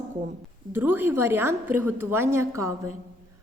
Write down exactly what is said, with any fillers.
молоком. Другий варіант приготування кави.